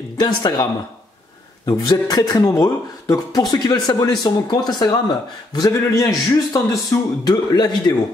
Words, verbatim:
d'Instagram. Donc vous êtes très très nombreux. Donc pour ceux qui veulent s'abonner sur mon compte Instagram, vous avez le lien juste en dessous de la vidéo.